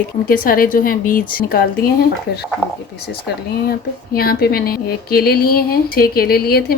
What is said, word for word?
उनके सारे जो हैं बीज निकाल दिए हैं और फिर उनके पीसेस कर लिए हैं। यहाँ पे यहाँ पे मैंने ये केले लिए हैं, छह केले लिए थे